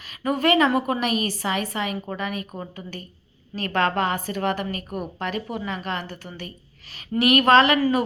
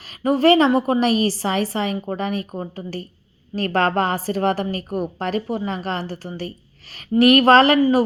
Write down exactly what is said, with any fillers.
నువ్వే నమ్ముకున్న ఈ సాయి సాయం కూడా నీకు ఉంటుంది. నీ బాబా ఆశీర్వాదం నీకు పరిపూర్ణంగా అందుతుంది. నీ వాళ్ళని నువ్వు